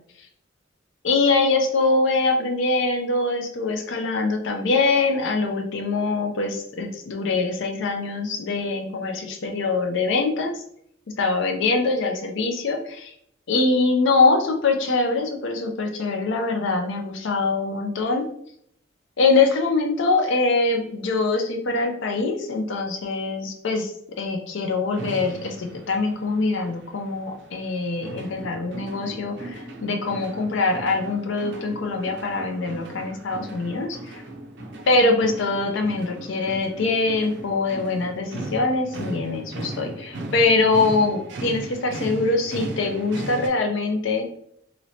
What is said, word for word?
Y ahí estuve aprendiendo, estuve escalando también. A lo último, pues es- duré seis años de comercio exterior de ventas. Estaba vendiendo ya el servicio. Y no, súper chévere, súper, súper chévere, la verdad, me ha gustado un montón. En este momento eh, yo estoy fuera del país, entonces pues eh, quiero volver, estoy también como mirando cómo eh, empezar un negocio de cómo comprar algún producto en Colombia para venderlo acá en Estados Unidos, pero pues todo también requiere de tiempo, de buenas decisiones y en eso estoy. Pero tienes que estar seguro si te gusta realmente